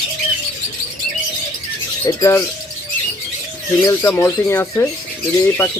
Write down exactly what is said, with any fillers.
এটার ফিমেলটা মল্টিংয়ে আছে। যদি এই পাখি